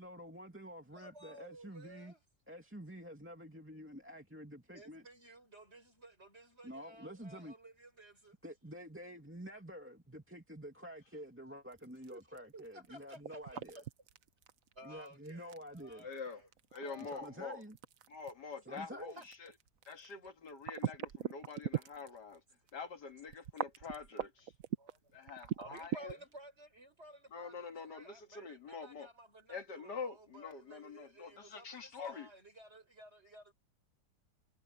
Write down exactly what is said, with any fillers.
No, the one thing off rip, the S U V, S U V has never given you an accurate depiction. It's been you. Don't disrespect. Don't disrespect. No, you listen to me. They, they they've never depicted the crackhead to run like a New York crackhead. You have no idea. You have uh, okay. no idea. Hey yo, hey yo, more, more, more, more. That whole shit. That shit wasn't a reenactment from nobody in the high rise. That was a nigga from the projects. That had oh, he was probably in the project. He was probably in the no, project. No, no, no, no. Listen to me, more, more. And the, no, no, no, no, no, no. This is a true story.